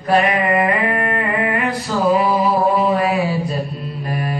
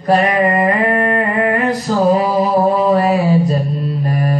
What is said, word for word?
कर सोए जन्नत